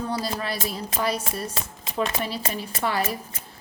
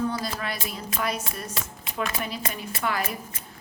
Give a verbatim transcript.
Moon and Rising in Pisces for twenty twenty-five.